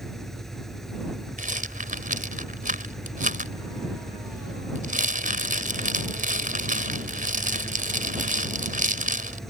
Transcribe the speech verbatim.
(no speech)